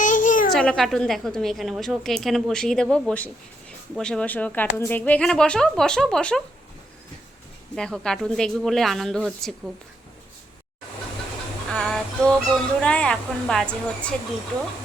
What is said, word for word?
চলো কার্টুন দেখো তুমি এখানে বসো, ওকে এখানে বসিয়ে দেবো, বসি বসে বসো কার্টুন দেখবে, এখানে বসো বসো বসো, দেখো কার্টুন দেখবে বলে আনন্দ হচ্ছে খুব। তো বন্ধুরা এখন বাজে হচ্ছে দুটো,